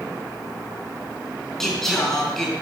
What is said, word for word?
Good job, good